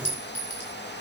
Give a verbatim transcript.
(no speech)